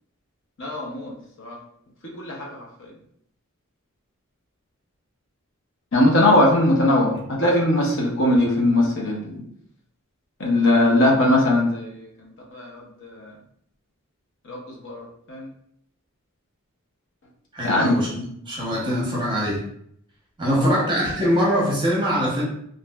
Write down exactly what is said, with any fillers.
لا موت الصراحة، في كل حاجة حرفيا. يعني متنوع، فيلم متنوع، هتلاقي فيه ممثل كوميدي وفيه ممثل ال- ال- الأهبل مثلا، زي كان طالع الواد اللي هو كزبرة، فاهم. حلو قوي، يعني شوقتني اتفرج عليه. انا اتفرجت اخر مره في السينما على فيلم